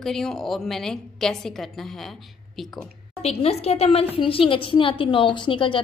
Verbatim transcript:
करी हूँ और मैंने कैसे करना है पिको। बिगनर्स कहते हैं हमारी फिनिशिंग अच्छी नहीं आती, नॉक्स निकल जाती